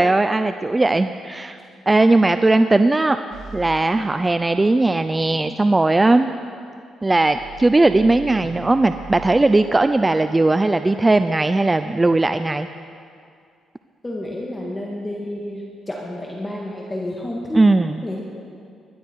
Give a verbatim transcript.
Trời ơi, ai là chủ vậy? Ê, nhưng mà tôi đang tính á là họ hè này đi với nhà nè, xong rồi á là chưa biết là đi mấy ngày nữa, mà bà thấy là đi cỡ như bà là vừa, hay là đi thêm ngày, hay là lùi lại ngày? Tôi nghĩ là nên đi trọn vẹn ba ngày, tại vì hôm thứ Ừ. bảy nhỉ?